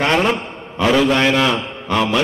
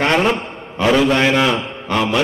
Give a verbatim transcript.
కారణం ఆ రోజు ఆయన ఆ